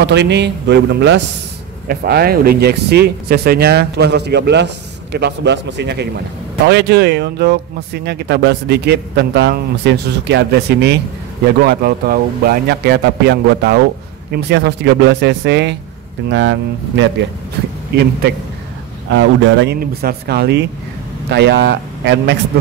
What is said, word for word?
Motor ini dua ribu enam belas F I, udah injeksi, cc-nya cuma seratus tiga belas. Kita langsung bahas mesinnya kayak gimana. Oke cuy, untuk mesinnya kita bahas sedikit tentang mesin Suzuki Address ini. Ya gue gak terlalu terlalu banyak ya, tapi yang gue tahu ini mesinnya seratus tiga belas cc dengan, lihat ya, intake uh, udaranya ini besar sekali, kayak N Max tuh.